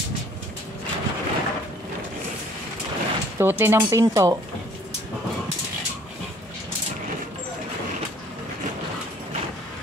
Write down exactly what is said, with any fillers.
Tuti ng pinto.